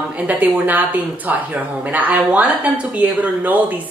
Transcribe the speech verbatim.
and that they were not being taught here at home. And I wanted them to be able to know these